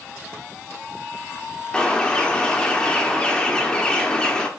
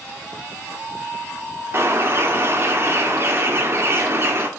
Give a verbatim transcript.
(no speech)